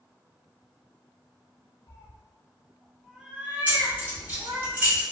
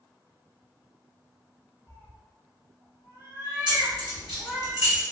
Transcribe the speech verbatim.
(no speech)